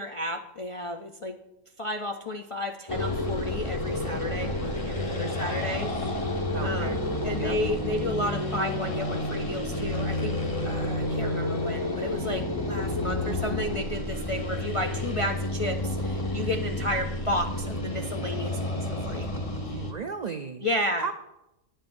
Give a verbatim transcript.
Our app, they have, it's like five off twenty-five, ten off forty every Saturday, every other Saturday. Okay. Um, and yep. they, they do a lot of buy one, get one free deals too. I think, uh, I can't remember when, but it was like last month or something. They did this thing where if you buy two bags of chips, you get an entire box of the miscellaneous ones for free. Really? Yeah. How,